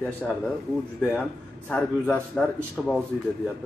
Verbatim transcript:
yashardi. U juda ham sarguzashtlar, ishqibozlik deyapti.